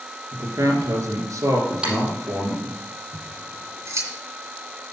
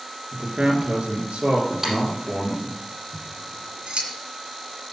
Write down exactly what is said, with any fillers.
But the phantasm itself is not forming.